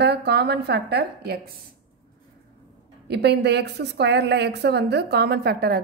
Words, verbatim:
Common factor x. இப்போ இந்த x ஸ்கொயரில் x வந்து காமன் ஃபேக்டர்